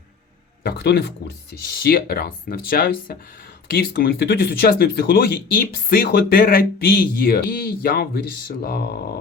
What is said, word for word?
Так, хто не в курсі, ще раз навчаюся в Київському інституті сучасної психології і психотерапії. І я вирішила